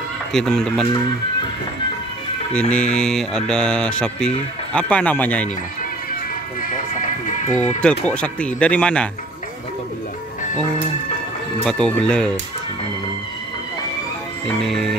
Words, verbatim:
Oke teman-teman, ini ada sapi. Apa namanya ini mas? Delkok Sakti. Oh, Delkok Sakti. Dari mana? Batobela. Oh, Batobela. Ini